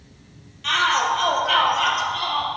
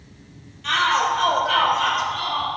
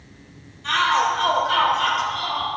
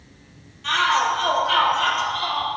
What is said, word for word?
Ow, ow, ow, ow, ow.